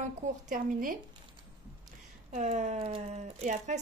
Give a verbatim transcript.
un cours terminé. Euh, et après,